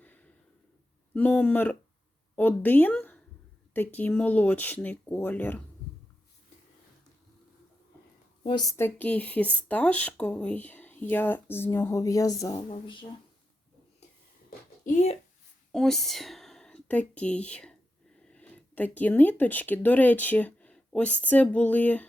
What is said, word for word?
Номер один, такий молочний колір. Ось такий фісташковий, я з нього в'язала вже. І ось такий, такі ниточки. До речі, ось це були